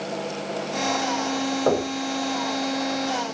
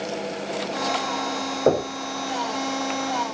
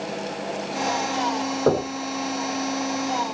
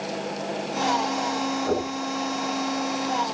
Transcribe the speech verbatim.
(no speech)